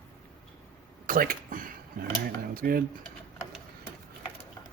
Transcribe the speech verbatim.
Click. All right, that one's good.